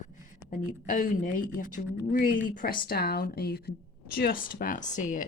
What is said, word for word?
and you only, you have to really press down and you can just about see it.